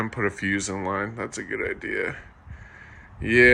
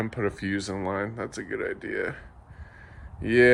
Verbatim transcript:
And put a fuse in line. That's a good idea. Yeah.